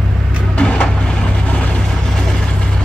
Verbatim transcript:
(no speech)